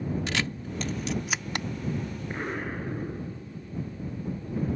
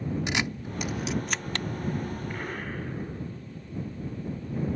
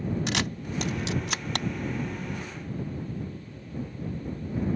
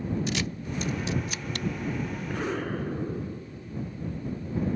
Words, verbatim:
(no speech)